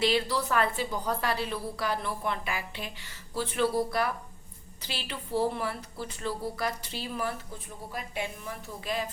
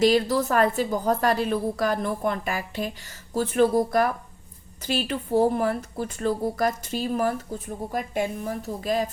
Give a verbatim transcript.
डेढ़ दो साल से बहुत सारे लोगों का नो कांटेक्ट है, कुछ लोगों का थ्री टू फोर मंथ, कुछ लोगों का थ्री मंथ, कुछ लोगों का टेन मंथ हो गया है।